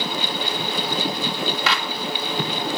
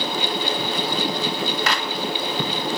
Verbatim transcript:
(no speech)